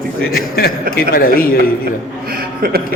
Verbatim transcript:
Dice, qué maravilla, mira.